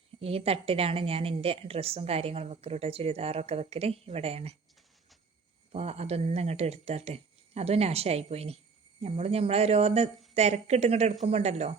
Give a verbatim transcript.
ഈ തട്ടിലാണ് ഞാൻ എൻ്റെ ഡ്രസ്സും കാര്യങ്ങളും വെക്കലുട്ടോ, ചുരിദാറൊക്കെ വെക്കൽ ഇവിടെയാണ്. അപ്പോൾ അതൊന്നും ഇങ്ങോട്ട് എടുത്താട്ടെ, അതും നാശമായി പോയിനി. നമ്മൾ നമ്മളെ ഓരോന്ന് തിരക്കിട്ട് ഇങ്ങോട്ട് എടുക്കുമ്പോൾ ഉണ്ടല്ലോ